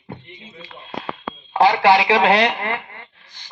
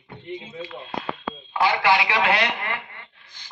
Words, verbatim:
और कार्यक्रम है